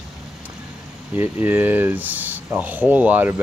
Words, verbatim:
It is a whole lot of